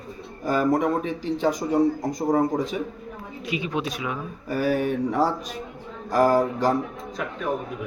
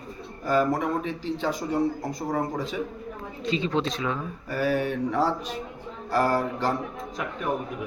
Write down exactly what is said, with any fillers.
মোটামুটি তিন চারশো জন অংশগ্রহণ করেছে। কি কি প্রতি ছিল? নাচ আর গান। চারটে